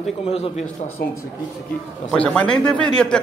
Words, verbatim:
Não tem como resolver a situação disso aqui, disso aqui. Pois é, mas nem deveria ter